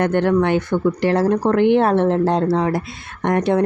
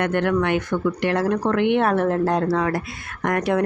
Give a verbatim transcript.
ബ്രദറും വൈഫ് കുട്ടികൾ അങ്ങനെ കുറേ ആളുകളുണ്ടായിരുന്നു അവിടെ. ടോവിനോ